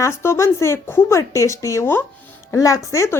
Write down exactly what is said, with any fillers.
નાસ્તો બનશે ખૂબ જ ટેસ્ટી એવો લાગશે. તો